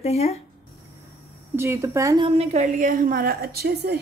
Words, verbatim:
हैं जी। तो पैन हमने कर लिया है हमारा अच्छे से